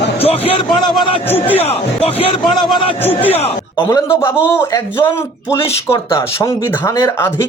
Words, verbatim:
চোখের বাড়াবাড়া চুতিয়া চোখের বাড়াবাড়া চুতিয়া। অমলেন্দু বাবু একজন পুলিশ কর্তা, সংবিধানের আধিকারিক।